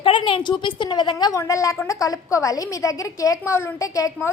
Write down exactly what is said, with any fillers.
ఇక్కడ నేను చూపిస్తున్న విధంగా ఉండలు లేకుండా కలుపుకోవాలి. మీ దగ్గర కేక్ మౌల్ ఉంటే కేక్ మౌల్